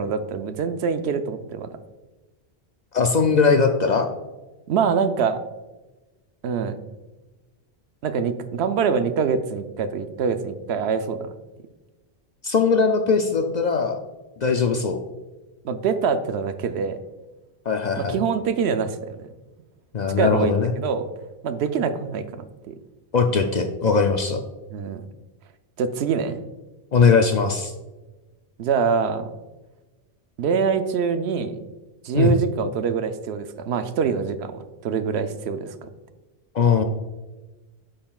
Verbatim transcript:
だったら全然いけると思ってる、まだ。あ、そんぐらいだったらまあなんか、うん。なんかに頑張ればにかげつにいっかいとかいっかげつにいっかい会えそうだなっていう。そんぐらいのペースだったら大丈夫そまあ、ベターってのだけで、う。はいはいまあ、基はい。本的にはなしだよね。あ、近いなる方がいいんだけほどね。ど、まあ、できなくはないかなっていう。オッケーオッケー。わかりました。うん。じゃあ次ね。お願いします。じゃあ、恋愛中に自由時うん。間はどれぐらい必要ですか？まあ一人の時間はどれぐらい必要ですかって。うん。